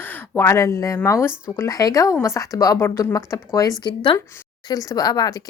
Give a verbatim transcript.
وعلى الماوس وكل حاجة، ومسحت بقى برضو المكتب كويس جدا. دخلت بقى بعد كده